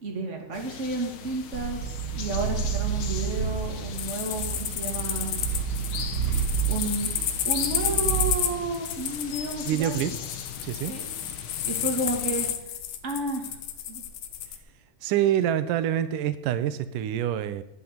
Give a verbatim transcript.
Y de verdad que se veían distintas. Y ahora sacaron un video, un nuevo, que se llama... Un, un nuevo video musical. Videoclip, sí, sí. Y fue como que... Ah... Sí, lamentablemente esta vez este video... Eh...